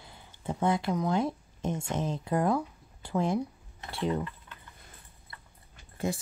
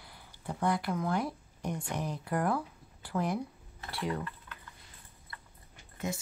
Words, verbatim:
The black and white is a girl twin to this